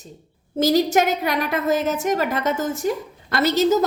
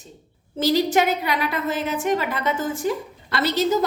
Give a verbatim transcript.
Minute চারেক রান্নাটা হয়ে গেছে, এবার ঢাকা তুলছি। আমি কিন্তু